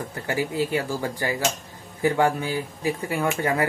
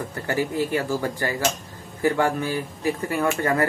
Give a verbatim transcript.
करीब एक या दो बज जाएगा। फिर बाद में देखते कहीं और पे जाना है।